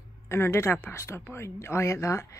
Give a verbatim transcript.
And I did have pasta, but I, I ate that.